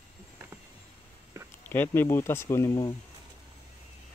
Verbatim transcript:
Kahit may butas, kunin mo.